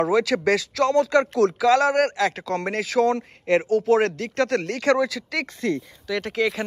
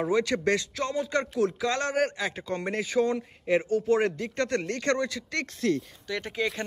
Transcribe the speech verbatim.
রয়েছে বেশ চমৎকার কুল কালারের একটা কম্বিনেশন, এর উপরের দিকটাতে লেখা রয়েছে টেক্সি। তো এটাকে এখানে